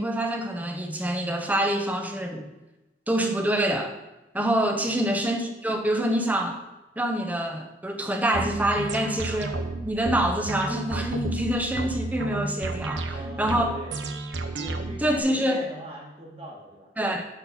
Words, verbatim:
你会发现可能以前你的发力方式都是不对的，然后其实你的身体就比如说你想让你的比如臀大肌发力，但其实你的脑子想让它发力，你的身体并没有协调，然后就其实对。